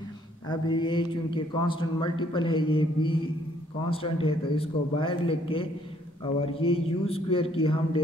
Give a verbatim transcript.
अब ये चूँकि कांस्टेंट मल्टीपल है, ये बी कांस्टेंट है, तो इसको बाहर लेके और ये यू स्क्वायर की हम